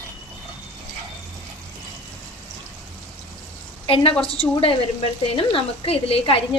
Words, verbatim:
എണ്ണ കുറച്ച് ചൂടായി വരുമ്പോഴത്തേനും നമുക്ക് ഇതിലേക്ക് അരിഞ്ഞ്